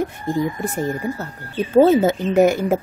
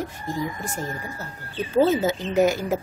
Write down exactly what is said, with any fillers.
இது எப்படி செய்யறதுன்னு பார்க்கலாம். இப்போ இந்த இந்த இந்த